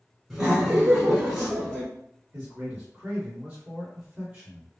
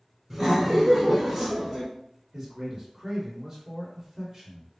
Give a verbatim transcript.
His greatest craving was for affection.